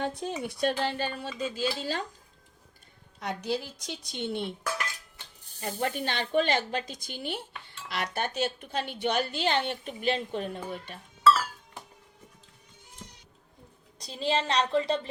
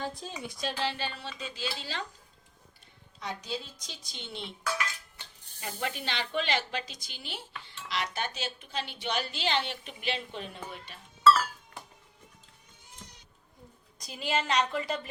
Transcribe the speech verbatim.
আছে মিক্সচার গ্রাইন্ডারের মধ্যে দিয়ে দিলাম আর দিয়ে দিচ্ছি চিনি, এক বাটি নারকেল এক বাটি চিনি, আর তাতে একটুখানি জল দিয়ে আমি একটু ব্লেন্ড করে নেব। এটা চিনি আর নারকেলটা